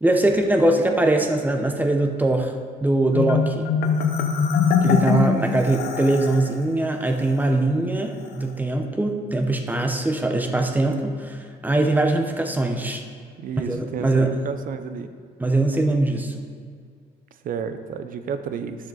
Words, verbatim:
Deve ser aquele negócio que aparece nas, nas telas do Thor, do, do Loki. Que ele tá lá naquela televisãozinha, aí tem uma linha do tempo, tempo, espaço, espaço-tempo. Aí tem várias ramificações. Isso, mas eu, tem mas as ramificações eu, ali. Mas eu não sei o nome disso. Certo, a dica três.